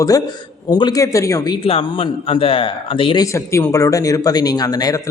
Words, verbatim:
போது உங்களுக்கே தெரியும் வீட்டில் அம்மன் அந்த அந்த இறை சக்தி உங்களுடன் இருப்பதை நீங்கள் அந்த நேரத்தில்